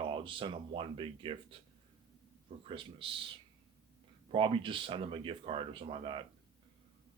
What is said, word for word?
Oh, I'll just send them one big gift for Christmas. Probably just send them a gift card or something like that.